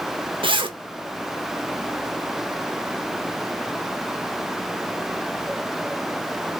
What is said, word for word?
(no speech)